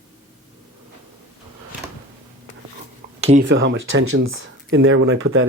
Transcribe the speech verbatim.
Can you feel how much tension's in there when I put that in?